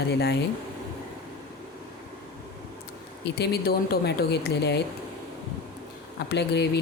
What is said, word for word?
झालेला आहे. इथे मी दोन टोमॅटो घेतलेले आहेत. आपल्या ग्रेव्ही